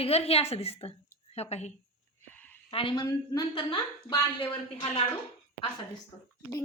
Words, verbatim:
Tiger हे असं दिसतं हे काही. आणि मग नंतर ना बांधल्यावरती हा लाडू असा दिसतो.